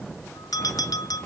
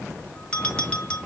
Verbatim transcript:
(no speech)